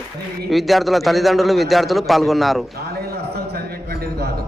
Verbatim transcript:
విద్యార్థుల తల్లిదండ్రులు విద్యార్థులు పాల్గొన్నారు.